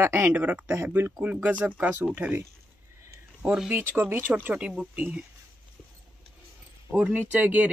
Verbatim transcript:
And work है, बिल्कुल गजब का सूट है वे। और बीच को भी छोटी छोटी बुट्टी है और नीचे घेरे